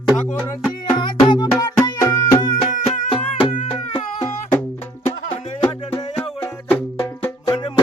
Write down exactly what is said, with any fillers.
(no speech)